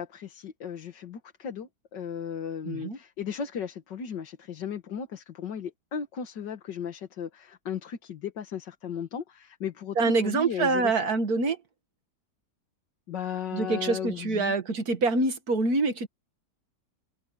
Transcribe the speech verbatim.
J'apprécie, heu, je lui fais beaucoup de cadeaux, Mmh hem mh. et des choses que j'achète pour lui, je m'achèterai jamais pour moi parce que pour moi, il est inconcevable que je m'achète, heu, un truc qui dépasse un certain montant, mais pour Tu as autant un pour lui, exemple heu, je à laisse à me donner? De quelque chose Bah que tu oui. as que tu t'es permise pour lui, mais que